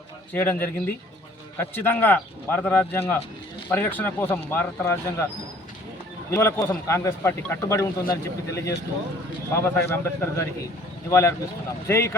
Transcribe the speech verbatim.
చేయడం జరిగింది. ఖచ్చితంగా భారత రాజ్యాంగ పరిరక్షణ కోసం, భారత రాజ్యాంగ విలువల కోసం కాంగ్రెస్ పార్టీ కట్టుబడి ఉంటుందని చెప్పి తెలియజేస్తూ బాబాసాహెబ్ అంబేద్కర్ గారికి నివాళి అర్పిస్తున్నాం. జై